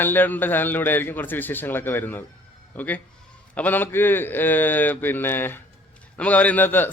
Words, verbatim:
ചാനലിൻ്റെ ചാനലിലൂടെ ആയിരിക്കും കുറച്ച് വിശേഷങ്ങളൊക്കെ വരുന്നത്. ഓക്കെ, അപ്പോൾ നമുക്ക് പിന്നെ നമുക്ക് അവരെ ഇന്നത്തെ